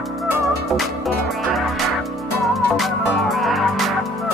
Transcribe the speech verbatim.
(no speech)